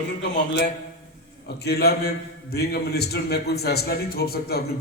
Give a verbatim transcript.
का मामला है, अकेला में बीइंग अ मिनिस्टर मैं कोई फैसला नहीं थोप सकता अपने